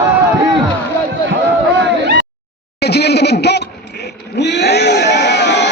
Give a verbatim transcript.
At the end of the book,